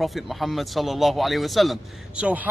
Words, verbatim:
Prophet Muhammad sallallahu alaihi wasallam. So how